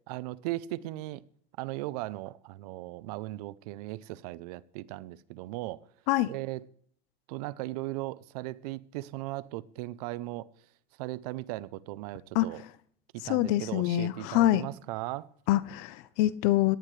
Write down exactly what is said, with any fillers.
あの、定期的に、あの、ヨガの、あの、まあ、運動系のエクササイズをやっていたんですけども、はい。えーっと、なんかいろいろされていって、その後展開もされたみたいなことを前をちょっあ、と聞いたんそうですけど、教えですね。ていただけはい。ますか？あ、えっと、